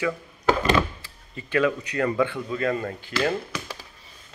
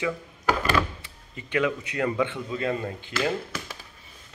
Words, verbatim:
Ikkala uchi ham bir xil bo'lgandan keyin